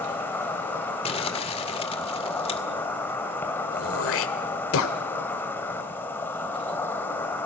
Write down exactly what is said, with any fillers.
(no speech)